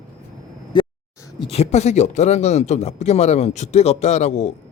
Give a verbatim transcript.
이 개파색이 없다라는 거는 좀 나쁘게 말하면 줏대가 없다라고